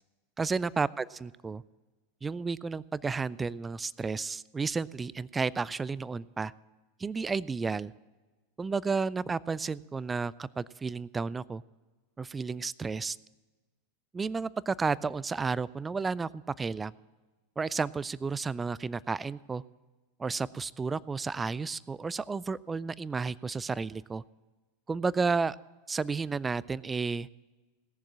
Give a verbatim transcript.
Kasi napapansin ko, yung way ko ng pagha-handle ng stress recently and kahit actually noon pa, hindi ideal. Kumbaga napapansin ko na kapag feeling down ako or feeling stressed, may mga pagkakataon sa araw ko na wala na akong pakialam. For example, siguro sa mga kinakain ko or sa postura ko, sa ayos ko, or sa overall na imahe ko sa sarili ko. Kumbaga, sabihin na natin eh